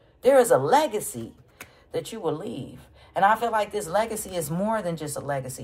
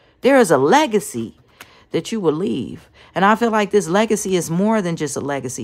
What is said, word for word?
There is a legacy that you will leave. And I feel like this legacy is more than just a legacy.